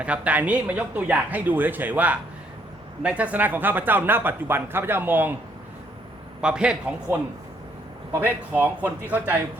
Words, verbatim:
นะครับแต่อันนี้มายกตัวอย่างให้ดูเฉยๆว่าในทัศนะของข้าพเจ้าณปัจจุบันข้าพเจ้ามองประเภทของคนประเภทของคนที่เข้าใจ